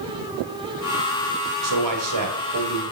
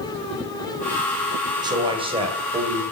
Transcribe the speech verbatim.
So I sat, holding